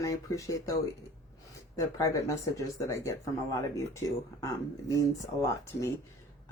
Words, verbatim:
And I appreciate the, the private messages that I get from a lot of you too. Um, it means a lot to me.